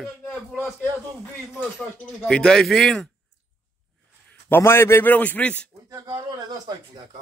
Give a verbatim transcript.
Îi dai vin? Mama, e bei bere un șpriț? Uite garone, de ăsta-i pui.